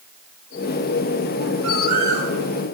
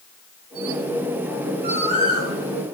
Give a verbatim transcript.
(no speech)